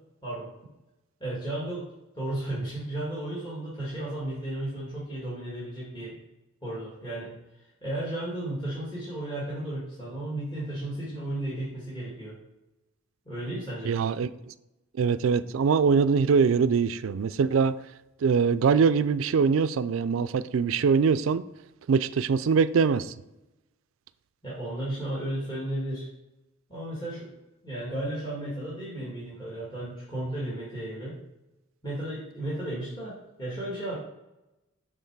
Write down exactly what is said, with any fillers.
Pardon. Evet, Jungle doğru söylemişim. Jungle oyun sonunda taşıyamazsan midlane oyuncusunu çok iyi domine edebilecek bir koridor. Yani eğer Jungle'ın taşıması için oyun arkanın da ultisi lazım ama midlane'in taşıması için oyunu date etmesi gerekiyor. Öyle değil mi sence? Ya evet. Evet evet ama oynadığın hero'ya göre değişiyor. Mesela e, Galio gibi bir şey oynuyorsan veya Malphite gibi bir şey oynuyorsan maçı taşımasını bekleyemezsin. Ya onların için ama öyle söylenebilir. Ama mesela şu yani Galio şu an metada değil benim bildiğim kadarıyla. Hatta şu kontrol edeyim meta'ya göre. Meta'da, meta'daymış da ya şöyle bir şey var.